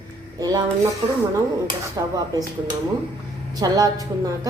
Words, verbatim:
ఇలా ఉన్నప్పుడు మనం ఇంకా స్టవ్ ఆపేసుకున్నాము. చల్లార్చుకున్నాక